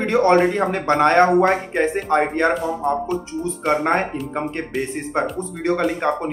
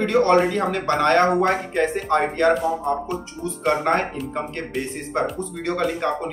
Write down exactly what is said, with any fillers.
Video already हमने बनाया हुआ है कि कैसे आई टी आर फॉर्म आपको चूज करना है इनकम के बेसिस पर। उस वीडियो का लिंक आपको